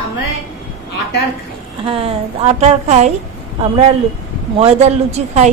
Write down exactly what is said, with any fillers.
আমরা আটার খাই। হ্যাঁ আটার খাই, আমরা ময়দার লুচি খাই